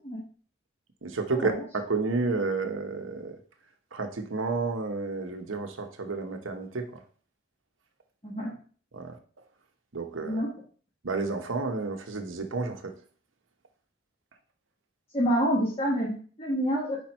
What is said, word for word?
Ouais. Et surtout qu'elle a connu euh, pratiquement, euh, je veux dire, au sortir de la maternité, quoi. Mm-hmm. Voilà. Donc, euh, mm-hmm. bah, les enfants, euh, on faisait des éponges, en fait. C'est marrant, on dit ça, mais le mien,